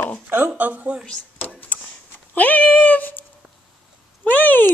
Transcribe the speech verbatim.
Oh, of course. Wave! Wave!